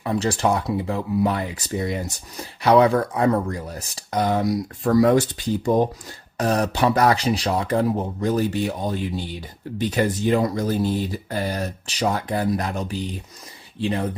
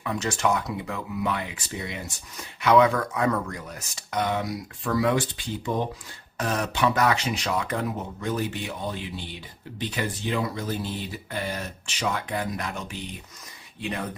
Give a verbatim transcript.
I'm just talking about my experience. However, I'm a realist. Um, for most people, a pump action shotgun will really be all you need, because you don't really need a shotgun that'll be, you know,